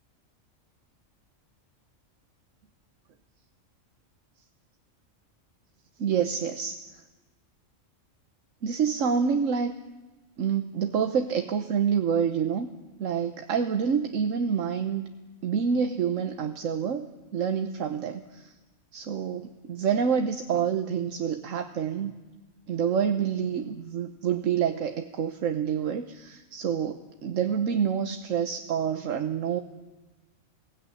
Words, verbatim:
Yes, yes. This is sounding like mm, the perfect eco-friendly world, you know. Like I wouldn't even mind being a human observer, learning from them. So whenever this all things will happen, the world will be, would be like a eco-friendly world. So there would be no stress or uh, no